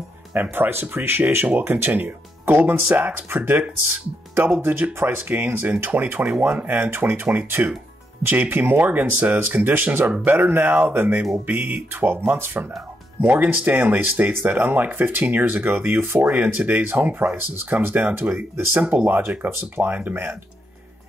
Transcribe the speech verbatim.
and price appreciation will continue. Goldman Sachs predicts double-digit price gains in twenty twenty-one and twenty twenty-two. J P Morgan says conditions are better now than they will be twelve months from now. Morgan Stanley states that unlike fifteen years ago, the euphoria in today's home prices comes down to a, the simple logic of supply and demand.